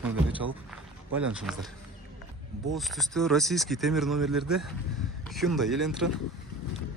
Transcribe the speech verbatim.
Номерге чалып байланышыңыздар. Боз түстө российский темир номерлерде Hyundai Elantra